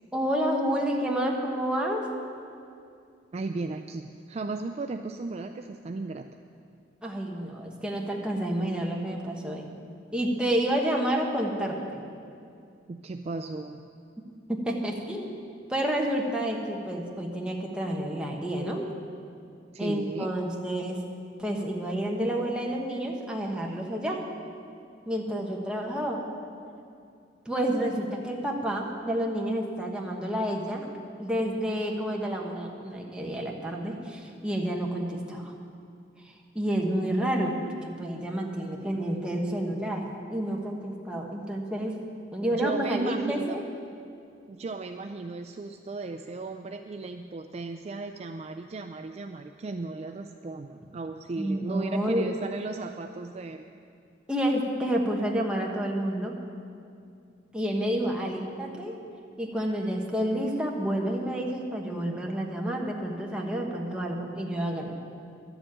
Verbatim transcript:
Hola Juli, ¿qué más? ¿Cómo vas? Ay, bien aquí. Jamás me podré acostumbrar a que seas tan ingrato. Ay, no, es que no te alcanzé a imaginar lo que me pasó hoy. Y te iba a llamar a contarte. ¿Qué pasó? Pues resulta de que pues hoy tenía que trabajar en la heladería, ¿no? Sí, Entonces, pues iba a ir ante la abuela de los niños a dejarlos allá, mientras yo trabajaba. Pues resulta que el papá de los niños está llamándola a ella desde como desde la una, una y media de la tarde y ella no contestaba. Y es muy raro, porque pues ella mantiene pendiente el celular y no ha contestado. Entonces, un día, no, yo pues me alístese. imagino, yo me imagino el susto de ese hombre y la impotencia de llamar y llamar y llamar y que no le responda. Auxilio. No hubiera No, querido estar en los zapatos de él. y él se puso a llamar a todo el mundo. Y él me dijo, alístate. Y cuando ya esté lista, vuelve y me dices para yo volverla a llamar. De pronto salió, de pronto algo. Y yo hágale.